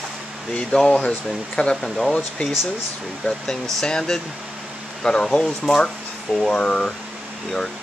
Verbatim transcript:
The doll has been cut up into all its pieces. We've got things sanded, got our holes marked for the